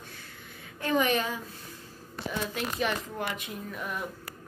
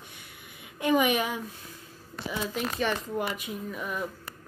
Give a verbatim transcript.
Anyway, uh, uh, thank you guys for watching. Uh,